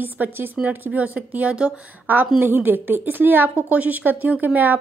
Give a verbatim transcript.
बीस पच्चीस मिनट की भी हो सकती है जो आप नहीं देखते। इसलिए आपको कोशिश करती हूँ कि मैं आप